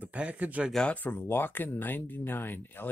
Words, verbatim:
The package I got from Lockin ninety-nine.